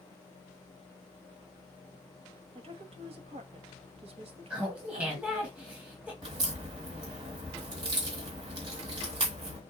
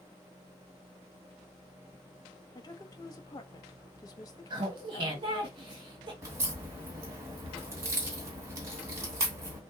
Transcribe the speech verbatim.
I took him to his apartment. Dismiss the case. Oh, yeah, that.